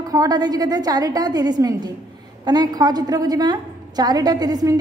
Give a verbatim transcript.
खटा देखिए चारिटा तीस मिनिट तेने ख चित्र को जी चारिटा तीस मिनिट